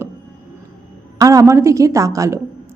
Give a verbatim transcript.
আর আমার দিকে তাকালো।